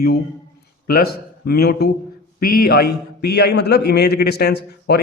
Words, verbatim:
you plus mu two P I, P I मतलब image की distance, और